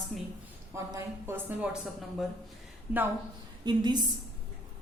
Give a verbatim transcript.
me on my personal WhatsApp number. Now in this